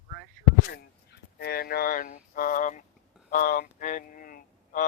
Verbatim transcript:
pressure and and uh, um um and